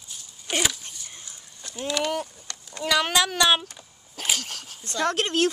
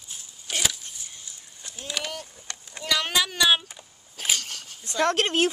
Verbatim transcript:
Nom nom nom. Like, I'll get a view.